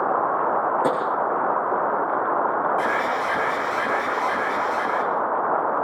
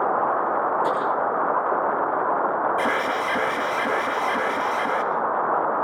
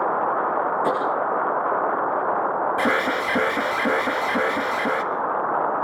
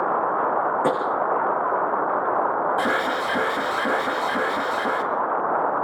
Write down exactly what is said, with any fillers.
(no speech)